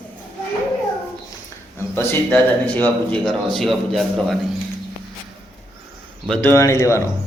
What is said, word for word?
અને પછી જ દાદાની સેવા પૂજા કરવા સેવા પૂજા કરવાની. બધું વાણી લેવાનું.